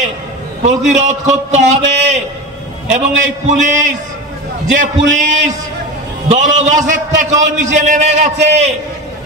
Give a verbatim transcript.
প্রতিরোধ করতে হবে এবং এই পুলিশ যে পুলিশ দলগাছের থেকেও নিচে নেমে গেছে